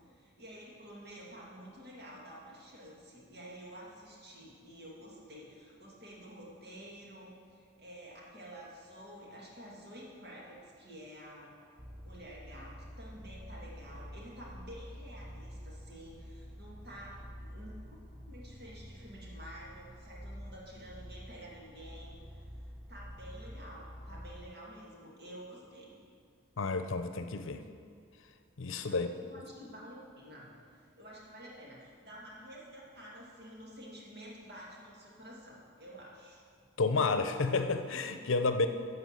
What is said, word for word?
E aí ele falou, meu, tá muito legal, dá uma chance. E aí eu assisti e eu gostei. Gostei do roteiro, é, aquela Zoe, acho que é a Zoe Kravitz, que é a Mulher Gato, também tá legal. Ele tá bem realista, assim, não tá muito diferente de filme de Marvel, sai todo mundo atirando, ninguém pega ninguém. Tá bem legal, tá bem legal mesmo. Eu gostei. Ah, então vou ter que ver. Isso Eu daí. acho que vale a pena. Eu acho que vale a pena. Dar uma resgatada assim no sentimento Batman do seu coração. Eu acho. Tomara. Que anda bem.